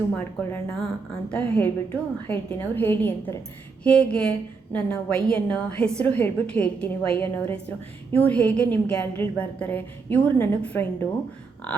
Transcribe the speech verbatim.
ಮಾಡ್ಕೊಳ್ಳೋಣ ಅಂತ ಹೇಳಿಬಿಟ್ಟು ಹೇಳ್ತೀನಿ. ಅವ್ರು ಹೇಳಿ ಅಂತಾರೆ. ಹೇಗೆ? ನನ್ನ ವೈ ಅನ್ನೋ ಹೆಸರು ಹೇಳಿಬಿಟ್ಟು ಹೇಳ್ತೀನಿ, ವೈ ಅನ್ನೋರ ಹೆಸರು. ಇವ್ರು ಹೇಗೆ ನಿಮ್ಮ ಗ್ಯಾಲ್ರಿಲಿ ಬರ್ತಾರೆ? ಇವ್ರು ನನಗೆ ಫ್ರೆಂಡು,